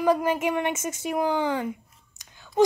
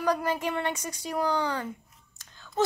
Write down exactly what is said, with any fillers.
Mugman Gamer nine sixty-one.